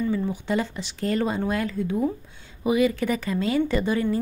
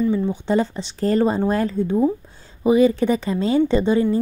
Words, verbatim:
من مختلف اشكال وانواع الهدوم. وغير كده كمان تقدري ان